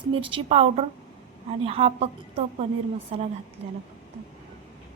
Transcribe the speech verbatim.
मिरची पावडर आणि हा फक्त पनीर मसाला घातलेला फक्त.